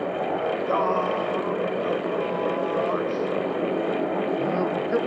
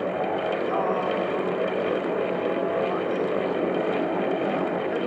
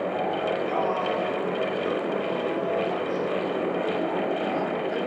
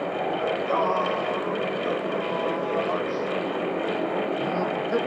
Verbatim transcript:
(no speech)